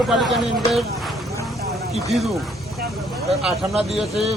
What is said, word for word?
પાલિકાની અંદર કીધું હતું આઠમના દિવસે